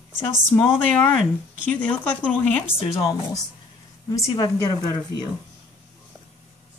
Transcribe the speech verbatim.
See how small they are and cute? They look like little hamsters almost. Let me see if I can get a better view.